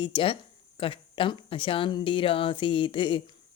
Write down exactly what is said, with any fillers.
ച കഷ്ടം അശാന്തിരാസീത്